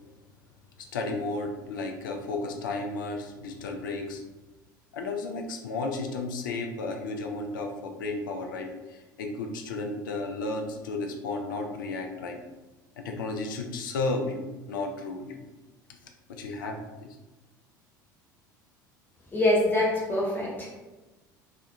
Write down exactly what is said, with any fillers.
Study mode like uh, focus timers, digital breaks, and also like small systems save a huge amount of uh, brain power, right? A good student uh, learns to respond, not react, right? And technology should serve you, not rule you. What you have with this? Yes, that's perfect.